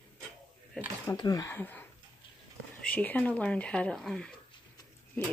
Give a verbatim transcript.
I just want them to have. She kind of learned how to um.